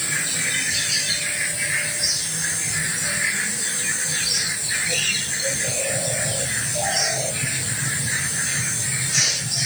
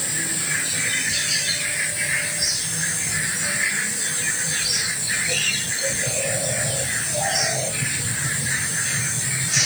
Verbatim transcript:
(no speech)